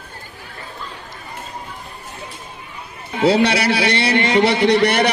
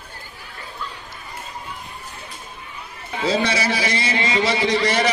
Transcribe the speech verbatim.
Om Narayan Singh Shubhashree Behera.